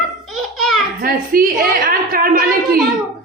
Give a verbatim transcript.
হ্যাঁ সি এ আর কার মানে কি?